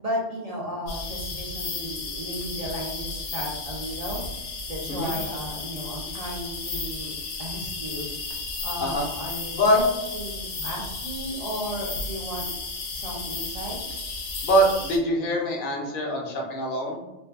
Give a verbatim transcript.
But you know, uh, just recently, maybe the line just cut a little. That's why, Mhm. uh, you know, I'm trying to ask you. Uh, Uh-huh. Are you But going to ask me, or do you want some insight? but did you hear my answer on shopping alone?